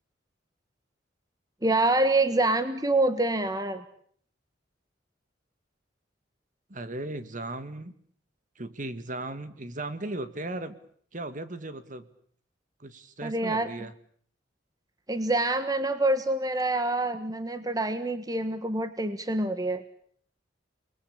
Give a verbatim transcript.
यार ये एग्जाम क्यों होते हैं यार। अरे एग्जाम। क्योंकि एग्जाम एग्जाम के लिए होते हैं यार। अब क्या हो गया तुझे, मतलब कुछ स्ट्रेस अरे में लग यार, रही है? एग्जाम है ना परसों मेरा। यार मैंने पढ़ाई नहीं की है, मेरे को बहुत टेंशन हो रही है।